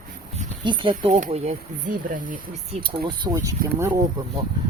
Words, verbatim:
Після того, як зібрані усі колосочки, ми робимо